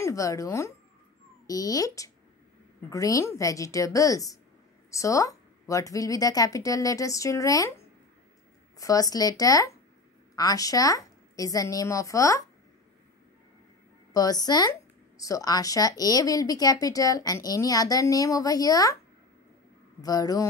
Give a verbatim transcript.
And Varun eat green vegetables. So, what will be the capital letters, children? First letter, Asha is the name of a person. So, Asha A will be capital, and any other name over here? Varun.